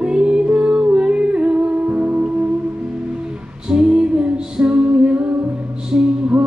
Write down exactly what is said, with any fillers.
你的温柔，即便上了星火。